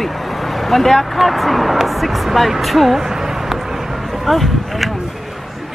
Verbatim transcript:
When they are cutting six by two, oh,